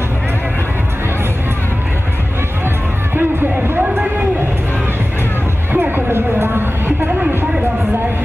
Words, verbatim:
Quindi è buono, chi è quello di ora? Ci faremo aiutare dopo, dai.